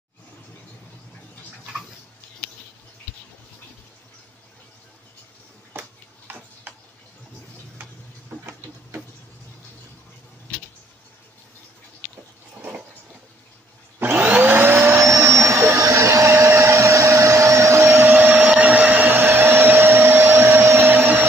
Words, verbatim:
(no speech)